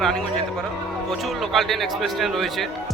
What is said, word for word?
রানিগঞ্জ যেতে পারো, প্রচুর লোকাল ট্রেন এক্সপ্রেস ট্রেন রয়েছে।